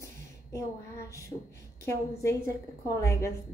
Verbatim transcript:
Eu acho que alguns ex-colegas